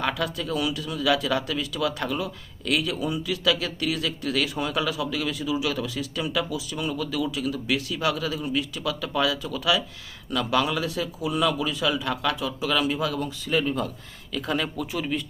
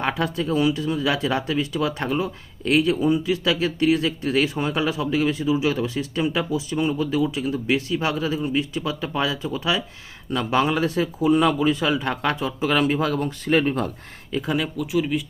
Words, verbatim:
আঠাশ থেকে উনত্রিশ মধ্যে যাচ্ছে, রাতে বৃষ্টিপাত থাকলো। এই যে উনত্রিশ থেকে তিরিশ একত্রিশ এই সময়কালটা সব থেকে বেশি দুর্যোগ থাকবে। সিস্টেমটা পশ্চিমবঙ্গের উপর দিয়ে উঠছে, কিন্তু বেশিরভাগটা দেখুন বৃষ্টিপাতটা পাওয়া যাচ্ছে কোথায় না বাংলাদেশের খুলনা, বরিশাল, ঢাকা, চট্টগ্রাম বিভাগ এবং সিলেট বিভাগ। এখানে প্রচুর বৃষ্টি